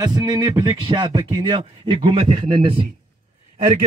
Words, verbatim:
اسنيني بليك الشعب كينيا يقوم تيخنا النسي